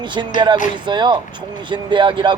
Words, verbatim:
총신대라고 있어요. 총신대학이라고.